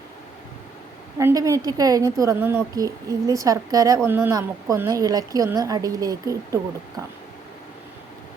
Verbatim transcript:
രണ്ട് മിനിറ്റ് കഴിഞ്ഞ് തുറന്ന് നോക്കി. ഇതിൽ ശർക്കര ഒന്ന് നമുക്കൊന്ന് ഇളക്കി ഒന്ന് അടിയിലേക്ക് ഇട്ട് കൊടുക്കാം.